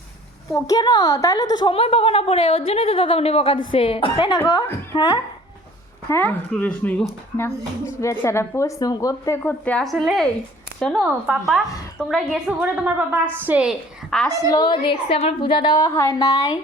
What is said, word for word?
ও কেন? তাহলে তো সময় পাবো না পরে, ওর জন্যই তো দাদা উনি বকা দিছে, তাই না গো? হ্যাঁ হ্যাঁ একটু রেস্ট নেই গো না বেচারা পরিশ্রম করতে করতে আসলে। শোনো পাপা, তোমরা গেছো পরে তোমার পাপা আসছে, আসলো দেখছে আমার পূজা দেওয়া হয় নাই।